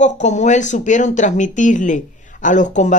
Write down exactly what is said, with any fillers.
como él supieron transmitirle a los combatientes